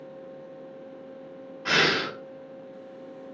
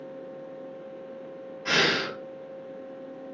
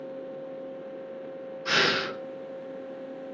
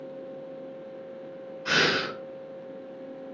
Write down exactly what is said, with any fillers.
(no speech)